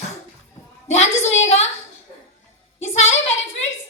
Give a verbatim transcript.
ध्यान से सुनिएगा, ये सारे बेनिफिट्स